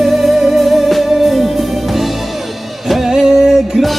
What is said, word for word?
È grande